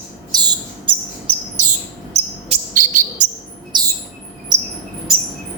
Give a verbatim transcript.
(no speech)